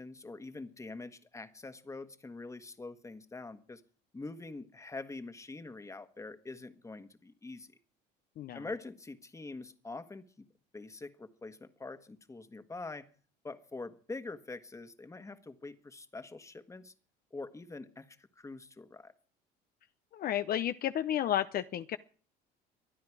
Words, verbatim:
or even damaged access roads can really slow things down, because moving heavy machinery out there isn't going to be easy. No. Emergency teams often keep basic replacement parts and tools nearby, but for bigger fixes, they might have to wait for special shipments or even extra crews to arrive. All right. Well, you've given me a lot to think